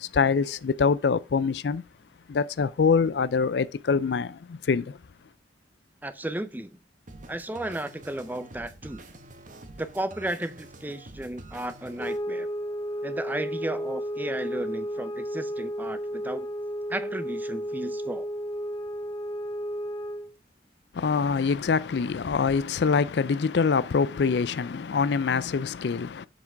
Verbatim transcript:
styles without uh, permission. That's a whole other ethical mi- field. Absolutely. I saw an article about that too. The copyright implications are a nightmare. And the idea of A I learning from existing art without attribution feels wrong. Uh, exactly. Uh, it's like a digital appropriation on a massive scale.